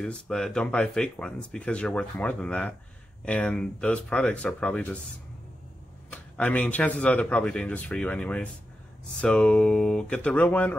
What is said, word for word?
but don't buy fake ones because you're worth more than that. And those products are probably just, I mean, chances are they're probably dangerous for you anyways. So get the real one.